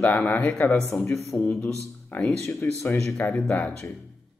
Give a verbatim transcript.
na arrecadação de fundos a instituições de caridade.